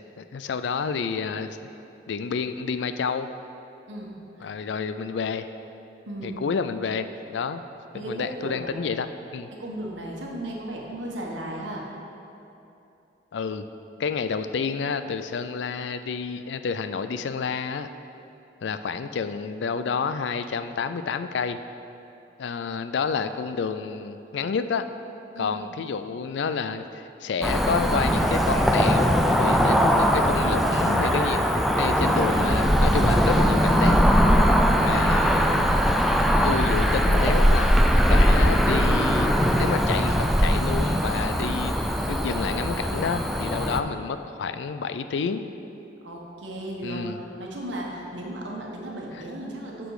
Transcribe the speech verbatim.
Sau đó thì à, Điện Biên đi Mai Châu, Ừ. rồi, rồi mình về. Ừ. Ngày cuối là mình về đó. Anh nghĩ Mình là đang cái tôi đang tính vậy đó. Ừ. cái cung đường này chắc nghe có vẻ cũng hơi dài dài ha. Ừ, cái ngày đầu tiên á, từ Sơn La đi à, từ Hà Nội đi Sơn La á, là khoảng chừng đâu đó hai trăm tám mươi tám cây. Ờ, đó là cung đường ngắn nhất á. Ừ. Còn thí dụ nó là sẽ có qua những cái con đèo đồ á, những, những cái thung lũng hay cái gì hay trên đường là nói chung là rất nhiều cảnh đẹp. Mà tôi dự tính theo là đi, nếu mà chạy chạy luôn mà đi dừng lại ngắm cảnh đó thì đâu đó mình mất khoảng bảy tiếng. Ok, được. Ừ. Nói chung là nếu mà ông đã tính là bảy tiếng thì chắc là tôi